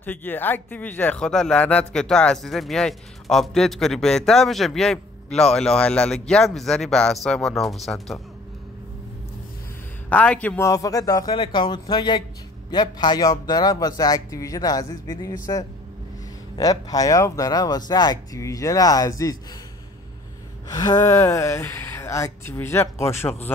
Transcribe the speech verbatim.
دیگه اکتیویژن خدا لعنت که تو عزیزه میای آپدیت کنی بهتر بشه، میای لا اله الا الله گند میزنی به اعصاب ما ناموسن. تو هر کی موافقه داخل کامنت ها یک یه پیام دارم واسه اکتیویژن عزیز بنویسه. یه پیام دارم واسه اکتیویژن عزیز. اکتیویژن قاشق